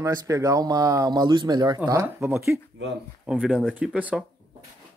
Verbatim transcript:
nós pegar uma, uma luz melhor, tá? Uhum. Vamos aqui? Vamos. Vamos virando aqui, pessoal.